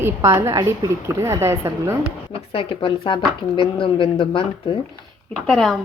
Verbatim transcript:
ಈ ಪಾಲು ಅಡಿ ಪಿಡಿಕಿರು ಅದಾಯ ಸಬ್ಲು ಮಿಕ್ಸ್ ಹಾಕಿ ಪೊಲ್ ಸಾಬಕ್ಕಿ ಬೆಂದು ಬೆಂದು ಬಂತು ಇತ್ತರ